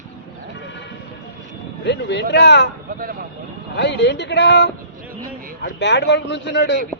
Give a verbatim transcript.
నువ్వేంట్రా ఇదేంటి ఇక్కడ బ్యాట్ బాల్ నుంచున్నాడు.